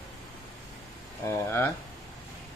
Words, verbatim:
Ờ hả?